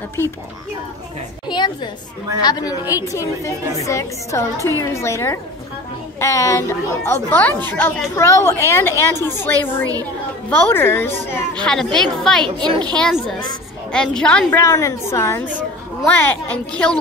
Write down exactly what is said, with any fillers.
the people. Okay. Kansas happened in eighteen fifty-six, so two years later. And a bunch of pro and anti-slavery voters had a big fight in Kansas. And John Brown and Sons went and killed